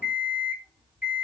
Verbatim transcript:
(no speech)